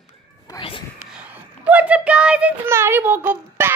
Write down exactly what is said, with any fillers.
What's up, guys? It's Maddie. Welcome back.